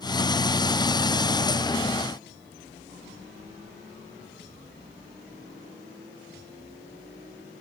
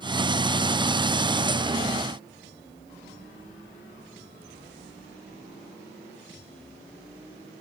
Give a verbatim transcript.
(no speech)